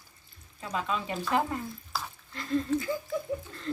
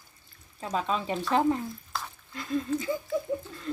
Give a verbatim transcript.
cho bà con chùm sớm ăn.